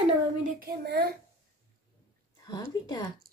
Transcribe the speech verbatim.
ना मम्मी देखे मैं। हाँ बेटा